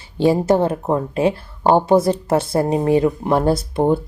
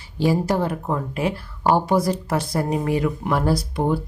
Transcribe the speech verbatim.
ఎంతవరకు అంటే ఆపోజిట్ పర్సన్ని మీరు మనస్ఫూర్తి